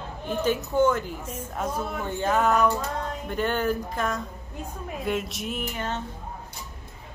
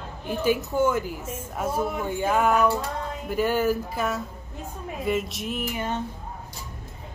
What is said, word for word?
E tem cores, tem cores azul royal, branca, isso mesmo, verdinha.